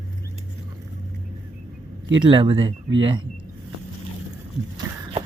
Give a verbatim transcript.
કેટલા બધા વ્યાહી